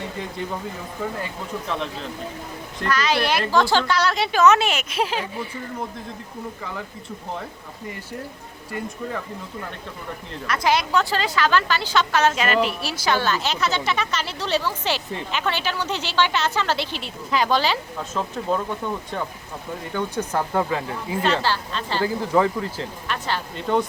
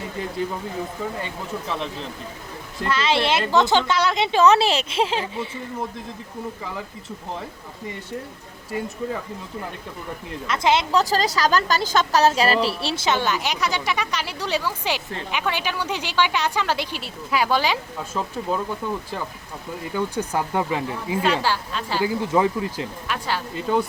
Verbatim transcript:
যে যেভাবে ইউজ করেন এক বছর কালার গ্যারান্টি। ভাই এক বছর কালার গ্যারান্টি অনেক। এক বছরের মধ্যে যদি কোনো কালার কিছু হয় আপনি এসে চেঞ্জ করে আপনি নতুন আরেকটা প্রোডাক্ট নিয়ে যাবেন। আচ্ছা এক বছরে সাবান পানি সব কালার গ্যারান্টি ইনশাআল্লাহ। এক হাজার টাকা কানের দুল এবং সেট। এখন এটার মধ্যে যে কয়টা আছে আমরা দেখিয়ে দিই। হ্যাঁ বলেন। আর সবচেয়ে বড় কথা হচ্ছে আপনার এটা হচ্ছে সাদ্দা ব্র্যান্ডের ইন্ডিয়ান। এটা কিন্তু জয়পুরি চেন। আচ্ছা এটাও